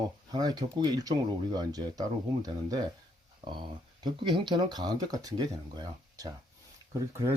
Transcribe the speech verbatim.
어, 하나의 격국의 일종으로 우리가 이제 따로 보면 되는데, 어, 격국의 형태는 강압격 같은 게 되는 거예요. 자, 그래서